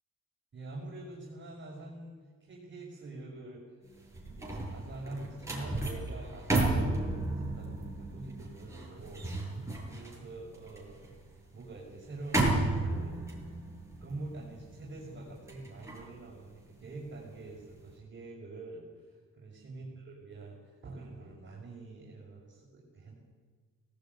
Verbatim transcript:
예, 아무래도 천안 아산 케이티엑스역을 이 아산하고 천안역과 아산하고 거기 그 어, 뭐가 이제 새로운 건물 단위 세대수가 갑자기 많이 늘어나고 보니까 계획 단계에서 도시계획을 그런 시민들을 위한 그런 걸 많이 어,